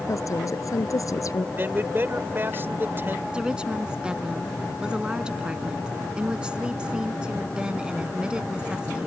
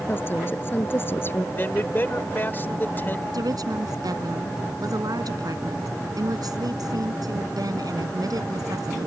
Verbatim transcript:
customs at some distance from. Then we'd better fasten the tent. The rich man's bedroom was a large apartment in which sleep seemed to have been an admitted necessity.